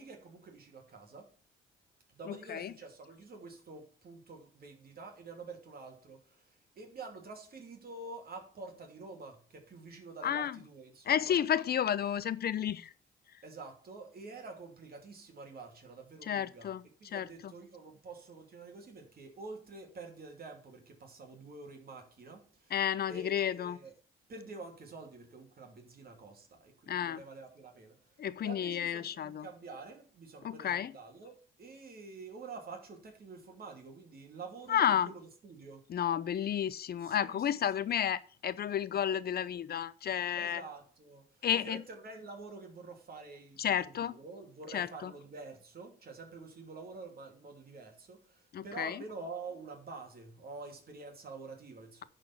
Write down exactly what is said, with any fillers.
che è comunque vicino a casa. Dopodiché okay. è successo, hanno chiuso questo punto vendita e ne hanno aperto un altro e mi hanno trasferito a Porta di Roma, che è più vicino dalle ah. parti tue, insomma. Eh sì, infatti io vado sempre lì. Esatto, e era complicatissimo arrivarcela, davvero certo, lunga. E quindi certo. ho detto io non posso continuare così, perché oltre perdita di tempo, perché passavo due ore in macchina, eh no, ti credo. Perdevo anche soldi, perché comunque la benzina costa e quindi eh. non ne valeva più la pena. E quindi hai lasciato. Di cambiare, mi sono okay. andato e ora faccio il tecnico informatico, quindi lavoro ah. per quello che studio. No, bellissimo. Sì, ecco, sì, questa sì. per me è, è proprio il goal della vita, cioè... Esatto. E, e non è il lavoro che vorrò fare in certo, futuro, vorrei certo. farlo diverso, cioè sempre questo tipo di lavoro ma in modo diverso, okay. però almeno ho una base, ho esperienza lavorativa, insomma.